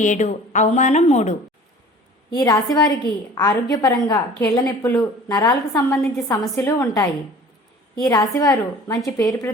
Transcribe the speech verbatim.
ఏడు, అవమానం మూడు. ఈ రాశివారికి ఆరోగ్యపరంగా కీళ్ల నొప్పులు, నరాలకు సంబంధించి సమస్యలు ఉంటాయి. ఈ రాశివారు మంచి పేరు